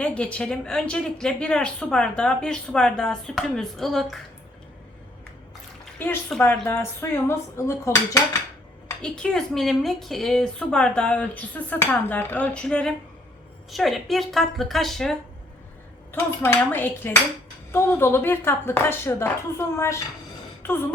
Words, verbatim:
geçelim. Öncelikle birer su bardağı, bir su bardağı sütümüz ılık. bir su bardağı suyumuz ılık olacak. iki yüz milimlik e, su bardağı ölçüsü standart ölçülerim. Şöyle bir tatlı kaşığı toz mayamı ekledim. Dolu dolu bir tatlı kaşığı da tuzum var. Tuzumu